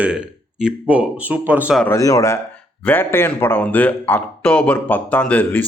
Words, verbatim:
இப்போ super star ரஜினியோட வேட்டையன் படம் வந்து அக்டோபர் பத்தாம் தேதி ரிலீஸ்